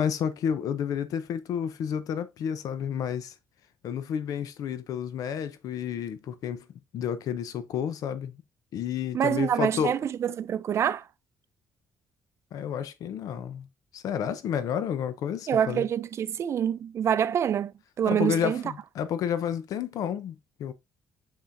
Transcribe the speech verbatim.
Mas só que eu, eu deveria ter feito fisioterapia, sabe? Mas eu não fui bem instruído pelos médicos e por quem deu aquele socorro, sabe? E Mas não também dá mais tempo faltou. de você procurar? Ah, eu acho que não. Será se melhora alguma coisa se eu Eu fazer? acredito que sim, vale a pena, pelo É porque menos já, tentar. é porque já faz um tempão.